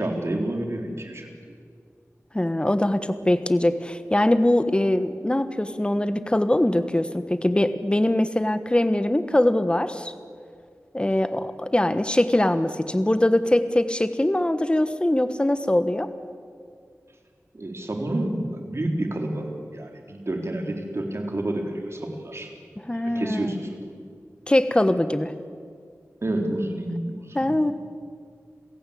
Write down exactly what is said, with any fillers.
haftayı bulabilir iki üç hafta. He, o daha çok bekleyecek. Yani bu e, ne yapıyorsun? Onları bir kalıba mı döküyorsun? Peki be- benim mesela kremlerimin kalıbı var. E, o- yani şekil alması için. Burada da tek tek şekil mi aldırıyorsun yoksa nasıl oluyor? E, sabunun büyük bir kalıbı, yani dikdörtgen, genelde dikdörtgen kalıba dökülüyor sabunlar. Ve He, kesiyorsun sabunu. kek kalıbı gibi. Evet, uzun uzun. Ha,